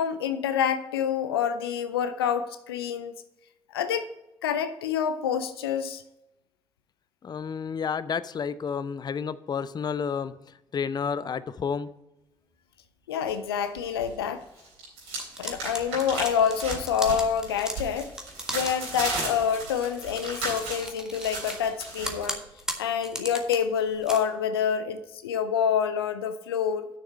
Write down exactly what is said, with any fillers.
interactive or the workout screens, uh, they correct your postures. Um, yeah, that's like um, having a personal uh, trainer at home. Yeah, exactly like that. And I know I also saw a gadget where that uh, turns any surface into like a touch screen one, and your table or whether it's your wall or the floor.